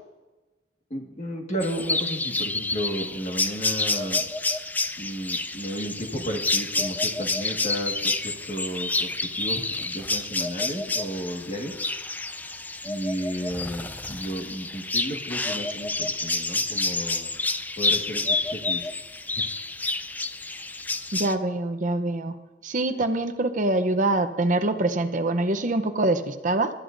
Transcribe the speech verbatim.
Mm, mm, claro, una cosa así, por ejemplo, en la mañana mm, me doy un tiempo para escribir como ciertas metas o ciertos objetivos, ya sean semanales o diarios, y, eh, yo, y cumplirlos creo que me hace mucho también, ¿no? Como poder hacer ejercicio. Ya veo, ya veo. Sí, también creo que ayuda a tenerlo presente. Bueno, yo soy un poco despistada,